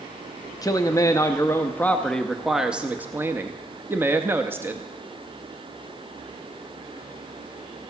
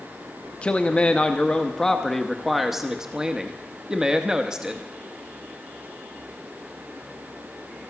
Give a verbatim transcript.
Killing a man on your own property requires some explaining. You may have noticed it.